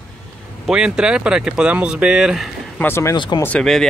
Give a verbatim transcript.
Voy a entrar para que podamos ver más o menos cómo se ve de